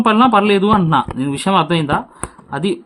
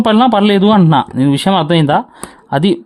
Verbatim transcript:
పర్లేదు పర్లేదు అంటున్నా. నేను విషయం అర్థమైందా? అది